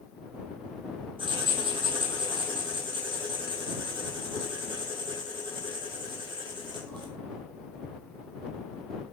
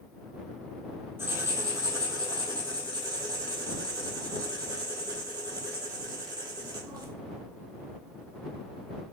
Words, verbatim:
(no speech)